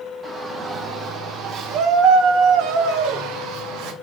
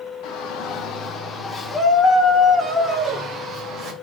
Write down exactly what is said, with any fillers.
(no speech)